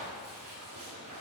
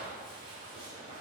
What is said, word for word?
(no speech)